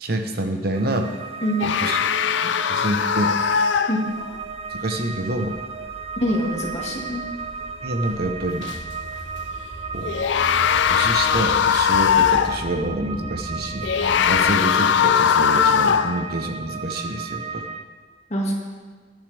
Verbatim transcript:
千秋さんみたいな女性って難しいけど、何が難しいの？いや、なんかやっぱりこう年下年上とか年上の方が難しいし、男性の時とかそういうコミュニケーション難しいですよ、やっぱり。あ、そう。